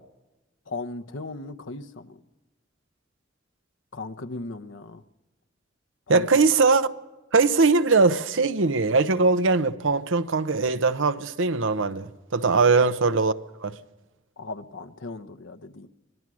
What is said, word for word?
Pantheon Kayısa mı? Kanka bilmiyorum ya. Ya Pantheon. Kayısa, Kayısa yine biraz şey geliyor ya. Çok havalı gelmiyor. Pantheon kanka ejderha avcısı değil mi normalde? Zaten Iron Soul'la olanlar var. Abi Pantheon'dur ya dediğim.